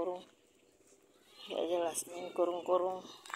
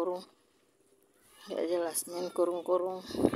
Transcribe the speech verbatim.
kurung nggak jelas main kurung-kurung.